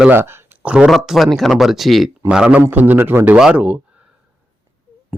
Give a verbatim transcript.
గల క్రూరత్వాన్ని కనబరిచి మరణం పొందినటువంటి వారు